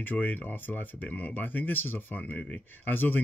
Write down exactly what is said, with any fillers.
enjoyed Afterlife a bit more, but I think this is a fun movie. I still think